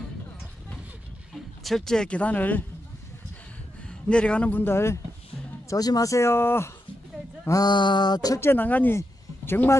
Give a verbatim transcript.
철제 계단을 내려가는 분들 조심하세요. 아, 철제 난간이 정말